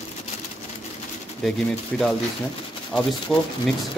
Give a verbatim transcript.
देगी मिर्च भी डाल दी इसमें। अब इसको मिक्स